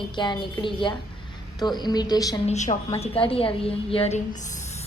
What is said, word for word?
ક્યાં નીકળી ગયા તો ઇમિટેશનની શોપમાંથી કાઢી આવીએ ઇયરિંગ્સ